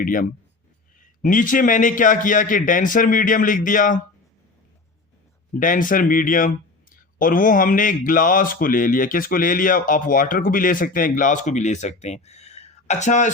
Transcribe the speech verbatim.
Medium. नीचे मैंने क्या किया कि डेंसर मीडियम लिख दिया, डेंसर मीडियम, और वो हमने ग्लास को ले लिया। किसको ले लिया? आप वाटर को भी ले सकते हैं, ग्लास को भी ले सकते हैं। अच्छा